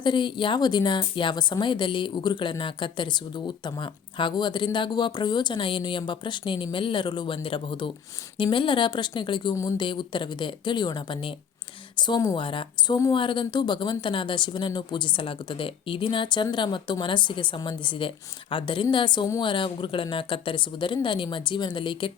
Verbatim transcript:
ಆದರೆ ಯಾವ ದಿನ ಯಾವ ಸಮಯದಲ್ಲಿ ಉಗುರುಗಳನ್ನು ಕತ್ತರಿಸುವುದು ಉತ್ತಮ ಹಾಗೂ ಅದರಿಂದಾಗುವ ಪ್ರಯೋಜನ ಏನು ಎಂಬ ಪ್ರಶ್ನೆ ನಿಮ್ಮೆಲ್ಲರಲ್ಲೂ ಬಂದಿರಬಹುದು. ನಿಮ್ಮೆಲ್ಲರ ಪ್ರಶ್ನೆಗಳಿಗೂ ಮುಂದೆ ಉತ್ತರವಿದೆ, ತಿಳಿಯೋಣ ಬನ್ನಿ. ಸೋಮವಾರ ಸೋಮವಾರದಂತೂ ಭಗವಂತನಾದ ಶಿವನನ್ನು ಪೂಜಿಸಲಾಗುತ್ತದೆ. ಈ ದಿನ ಚಂದ್ರ ಮತ್ತು ಮನಸ್ಸಿಗೆ ಸಂಬಂಧಿಸಿದೆ. ಆದ್ದರಿಂದ ಸೋಮವಾರ ಉಗುರುಗಳನ್ನು ಕತ್ತರಿಸುವುದರಿಂದ ನಿಮ್ಮ ಜೀವನದಲ್ಲಿ ಕೆಟ್ಟ